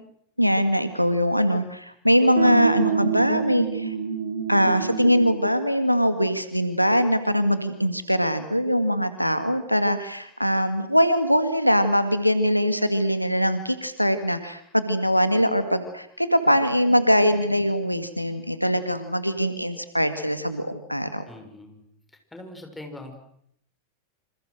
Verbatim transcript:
'Yan, ikaw ano, may mga ano ka ba, may, ah, sa tingin mo ba may mga ways din ba na parang maging inspirado yung mga tao para, ah, mabuhay yung goal nila, mabigyan nila yung sarili nila ng kickstart na 'pag ginawa nila or 'pag kahit papaano eh, magaya nila yung ways na yun, eh, talagang magiging inspired sila sa buong araw? Mm. Alam mo sa tingin ko ang